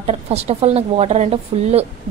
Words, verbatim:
first of all నాకు water అంటే full